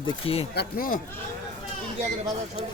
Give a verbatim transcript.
দেখি